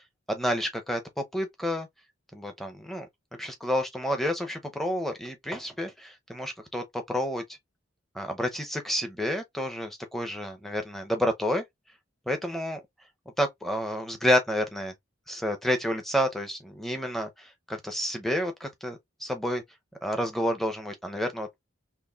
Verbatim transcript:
Одна лишь какая-то попытка, ты бы там, ну, вообще сказала, что молодец, вообще попробовала. И, в принципе, ты можешь как-то вот попробовать а, обратиться к себе тоже с такой же, наверное, добротой. Поэтому вот так а, взгляд, наверное, с третьего лица, то есть не именно как-то с себе, вот как-то с собой а, разговор должен быть, а, наверное, вот